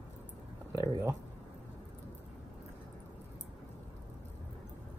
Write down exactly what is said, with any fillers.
There we go.